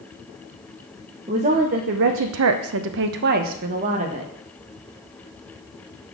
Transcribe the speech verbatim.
It was only that the wretched Turks had to pay twice for the lot of it.